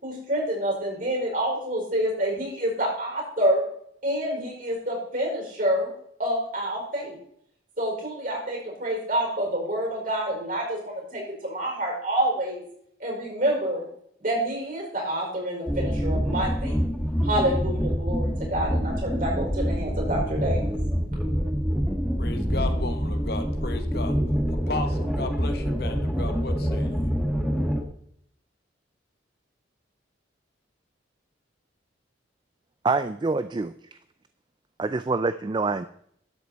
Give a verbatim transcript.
who strengthened us. And then it also says that he is the author and he is the finisher of our faith. So truly, I thank and praise God for the word of God. And I just want to take it to my heart always and remember that he is the author and the finisher of my faith. Hallelujah. Glory to God. And I turn it back over to the hands of Doctor Davis. Praise God, woman of God. Praise God. Apostle, God bless you, man of God. What say you? I enjoyed you. I just want to let you know I